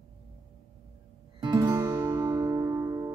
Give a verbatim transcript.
(no speech)